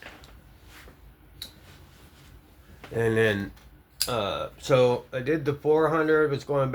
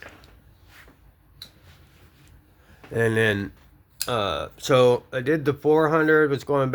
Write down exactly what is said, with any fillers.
And then, uh, so I did the four hundred, was going